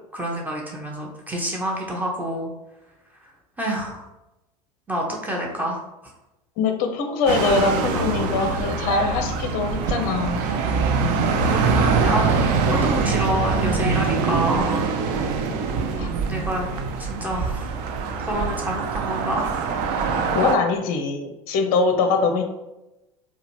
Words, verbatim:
그런 생각이 들면서 괘씸하기도 하고. 에휴, 나 어떻게 해야 될까? 근데 또 평소에 너희 남편분이 너한테 잘 하시기도 했잖아. 아, 너무 싫어. 요새 일하니까 내가 진짜 결혼을 잘못한 건가? 그건 아니지. 지금 너, 너가 너무